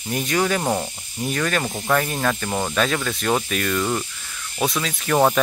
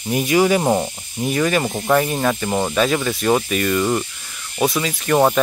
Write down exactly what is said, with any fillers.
二重でも、二重でも国会議員になっても大丈夫ですよっていうお墨付きを与